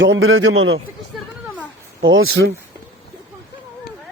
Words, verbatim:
Don biledim onu. Sıkıştırdınız ama. Olsun.